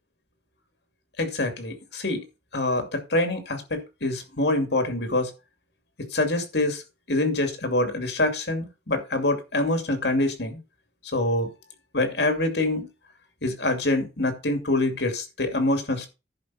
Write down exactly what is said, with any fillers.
Exactly. See, uh, the training aspect is more important because it suggests this isn't just about a distraction but about emotional conditioning. So, when everything is urgent, nothing truly gets the emotional